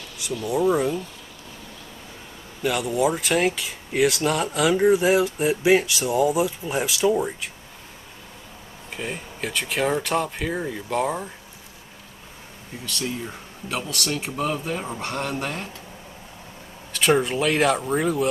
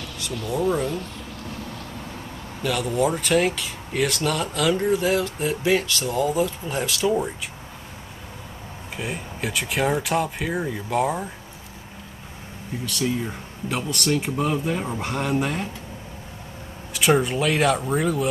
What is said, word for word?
Some more room. Now the water tank is not under that, that bench, so all those will have storage. Okay, got your countertop here, your bar. You can see your double sink above that or behind that. This chair is laid out really well.